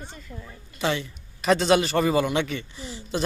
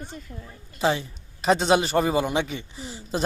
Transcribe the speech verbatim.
তাই খাইতে জানলে সবই ভালো নাকি? তো